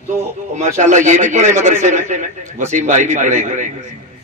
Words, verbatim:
तो माशाल्लाह ये भी पढ़े मदरसे में, वसीम भाई भी पढ़े।